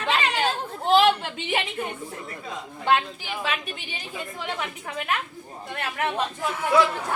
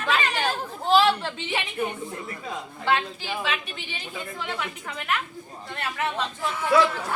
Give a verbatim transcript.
ও বিরিয়ানি খেয়েছে, বান্টি বান্টি বিরিয়ানি খেয়েছে বলে বান্টি খাবে না, তবে আমরা মাংস খাবো।